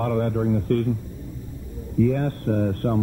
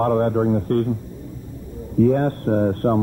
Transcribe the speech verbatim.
A lot of that during the season? Yes, uh, some.